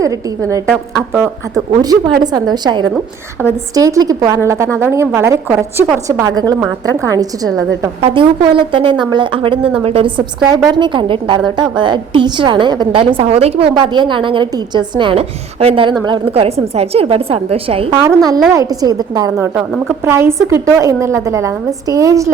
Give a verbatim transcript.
ഒരു ടീമിന് കേട്ടോ. അപ്പോൾ അത് ഒരുപാട് സന്തോഷമായിരുന്നു. അപ്പോൾ അത് സ്റ്റേറ്റിലേക്ക് പോകാനുള്ളതാണ്. അതാണ് ഞാൻ വളരെ കുറച്ച് കുറച്ച് ഭാഗങ്ങൾ മാത്രം കാണിച്ചിട്ടുള്ളത് കേട്ടോ. പതിവ് പോലെ തന്നെ നമ്മൾ അവിടെ നിന്ന് നമ്മളുടെ ഒരു സബ്സ്ക്രൈബറിനെ കണ്ടിട്ടുണ്ടായിരുന്നു കേട്ടോ. അപ്പോൾ ടീച്ചറാണ്. അപ്പോൾ എന്തായാലും സഹോദരിക്ക് പോകുമ്പോൾ അധികം കാണാൻ അങ്ങനെ ടീച്ചേഴ്സിനെയാണ്. അപ്പോൾ എന്തായാലും നമ്മൾ അവിടെ നിന്ന് കുറേ സംസാരിച്ച് ഒരുപാട് സന്തോഷമായി. പാറ നല്ലതായിട്ട് ചെയ്തിട്ടുണ്ടായിരുന്നു കേട്ടോ. നമുക്ക് പ്രൈസ് കിട്ടുമോ എന്നുള്ളതിലല്ല, നമ്മൾ സ്റ്റേജിൽ